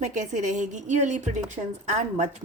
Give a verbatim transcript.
में कैसे रहेगी, ईयरली प्रेडिक्शंस एंड मच